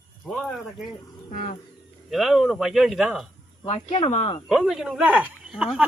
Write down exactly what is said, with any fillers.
ஏதாவது ஒண்ணு வைக்க வேண்டியதான். வைக்கணுமா? குழம்பு வைக்கணும்ல.